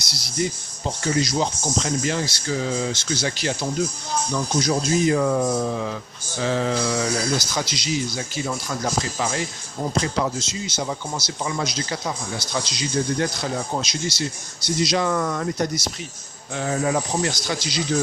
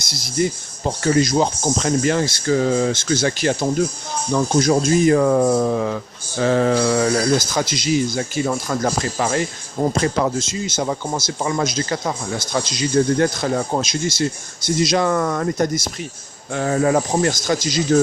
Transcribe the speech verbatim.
ces idées pour que les joueurs comprennent bien ce que, ce que Zaki attend d'eux. Donc aujourd'hui, euh, euh, la stratégie, Zaki est en train de la préparer. On prépare dessus. Ça va commencer par le match du Qatar. La stratégie de, de d'être, là, quand je te dis, c'est, c'est déjà un état d'esprit. Euh, la, la première stratégie de